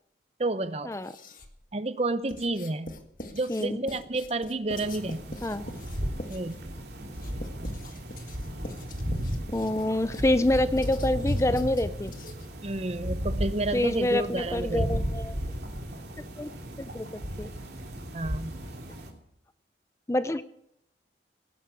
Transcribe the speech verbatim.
तो बताओ हाँ। ऐसी कौन सी चीज है जो फ्रिज में रखने पर भी गर्म ही रहती है? हाँ। फ्रिज में रखने के पर भी गर्म ही रहती है। हम्म उसको फ्रिज में रखने फ्रिज में रखने पर गर्म हो सकती है। हाँ मतलब